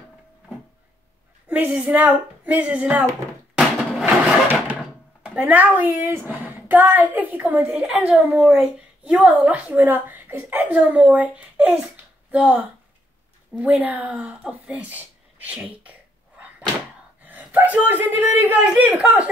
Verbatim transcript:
Misses an out. Misses an out. But now he is. Guys, if you commented Enzo Amore, you are the lucky winner. Because Enzo Amore is the winner of this Shake Rumble. Thanks for watching the video, guys. Leave a comment.